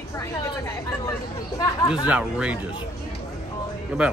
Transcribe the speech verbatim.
This is outrageous.